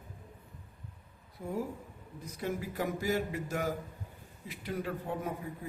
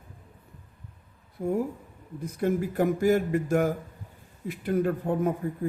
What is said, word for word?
So this can be compared with the standard form of equation.